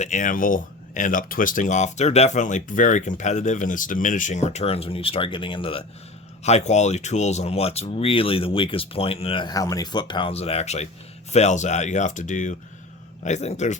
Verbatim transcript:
the Anvil end up twisting off. They're definitely very competitive, and it's diminishing returns when you start getting into the high-quality tools on what's really the weakest point and how many foot-pounds it actually fails at. You have to do, I think there's